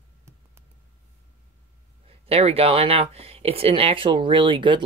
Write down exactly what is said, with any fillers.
There we go, and now it's an actual really good